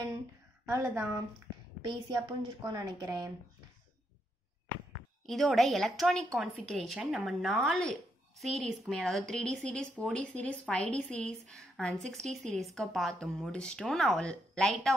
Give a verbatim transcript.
அவ்வளோதான். இப்போ ஈஸியாக புரிஞ்சிருக்கோன்னு நினைக்கிறேன். இதோட எலக்ட்ரானிக் கான்ஃபிகரேஷன் நம்ம நாலு சீரீஸ்க்குமே, அதாவது three D series, four D series, five D series and six D சீரீஸ்க்கு பார்த்து முடிச்சிட்டோம். நான் லைட்டாக